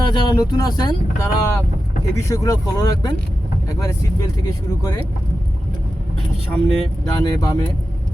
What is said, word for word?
যারা নতুন আছেন তারা এই বিষয়গুলো ফলো রাখবেন, একবারে সিট বেল্ট থেকে শুরু করে সামনে ডানে বামে